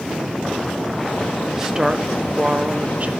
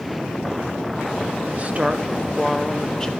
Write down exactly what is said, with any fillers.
Start barrage.